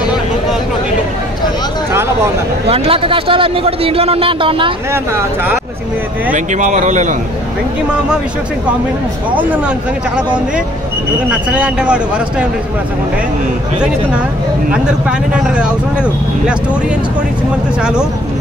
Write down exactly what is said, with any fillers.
చాలా బాగుంది. వన్ లక్ష కష్టాలు అన్ని కూడా దీంట్లోనే ఉన్నాయంట అన్న. వెంకీ మామ రోల్ ఎలా ఉంది? వెంకీ మామ విశ్వక్ సింగ్ కాంబినేషన్ బాగుందన్న. నిజంగా చాలా బాగుంది. ఎందుకంటే నచ్చలే అంటే వాడు వరస్ట్ టైం నచ్చకుంటే నిజంగా చెప్తున్నా. అందరూ ప్యాన్ అండ్ అంటారు కదా, అవసరం లేదు. ఇలా స్టోరీ ఎంచుకొని సినిమాతో చాలు.